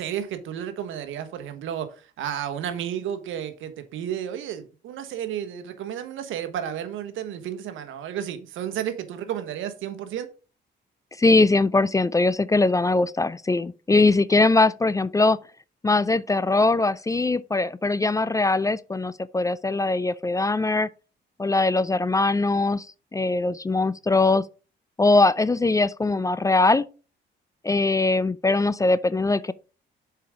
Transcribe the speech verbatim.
series que tú le recomendarías, por ejemplo, a un amigo que, que te pide, oye, una serie, recomiéndame una serie para verme ahorita en el fin de semana o algo así? ¿Son series que tú recomendarías cien por ciento? Sí, cien por ciento, yo sé que les van a gustar, sí. Y si quieren más, por ejemplo, más de terror o así, pue pero ya más reales, pues no sé, podría ser la de Jeffrey Dahmer o la de los hermanos, eh, los monstruos, o a eso sí ya es como más real, em, pero no sé, dependiendo de qué